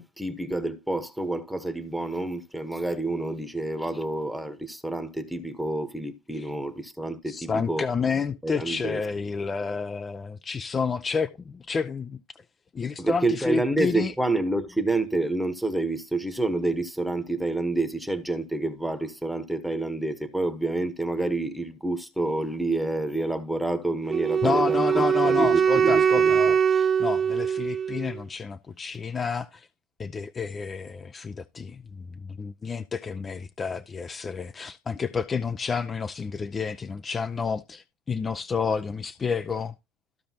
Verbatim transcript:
tipica del posto, qualcosa di buono, cioè magari uno dice vado al ristorante tipico filippino, il ristorante tipico Francamente c'è thailandese. il, eh, ci sono, c'è, c'è, i Perché ristoranti il thailandese filippini. qua nell'Occidente, non so se hai visto, ci sono dei ristoranti thailandesi, c'è gente che va al ristorante thailandese, poi ovviamente magari il gusto lì è rielaborato in maniera tale No, da no, no, no, incontrare no, i ascolta, gusti ascolta, no, no, nelle Filippine non c'è una cucina ed è, è- fidati, niente che merita di essere, anche perché non c'hanno i nostri ingredienti, non c'hanno il nostro olio, mi spiego?